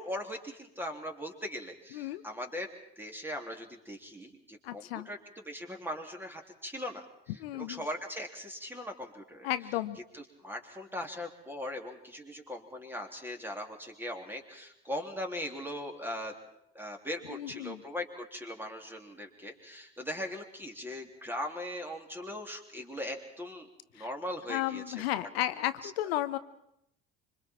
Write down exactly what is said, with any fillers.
বড় হইতে কিন্তু আমরা বলতে গেলে হুম, আমাদের দেশে আমরা যদি দেখি যে আচ্ছা। কম্পিউটার কিন্তু বেশিরভাগ মানুষজনের হাতে ছিল না হুম, এবং হুম। সবার কাছে অ্যাক্সেস ছিল না কম্পিউটারের। একদম। কিন্তু স্মার্টফোনটা আসার পর এবং কিছু, কিছু কোম্পানি আছে যারা হচ্ছে গিয়ে অনেক কম দামে এগুলো আ আ বের হুম, করছিল, হুম। প্রোভাইড করছিল মানুষজনদেরকে। তো দেখা গেল কি যে গ্রামে অঞ্চলেও স এগুলো একদম নরমাল হয়ে আম গিয়েছে হ্যাঁ, এ স্মার্টফোন এখন তো ডিভাইসটা। নরমাল